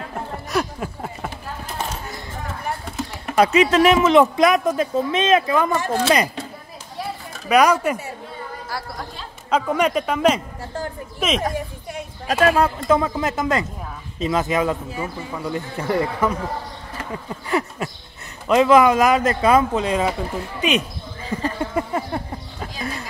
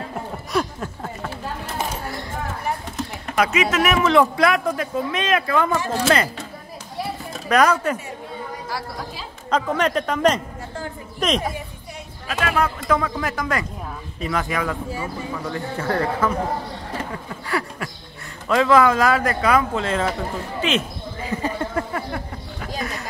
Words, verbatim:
Aquí tenemos los platos de comida que vamos a comer. ¿Verdad usted? ¿A qué? A comerte también. catorce, quince, sí. dieciséis. Entonces vamos, vamos a comer también. Y no así habla tu trompo cuando le dice que hable de campo. Hoy vas a hablar de campo, le dirá a tu sí.